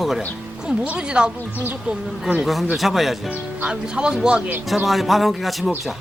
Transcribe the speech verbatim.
그래. 그럼 모르지 나도 본 적도 없는데. 그럼 그 사람들 잡아야지. 아 우리 잡아서 뭐하게? 잡아가지고 밥 한 끼 같이 먹자.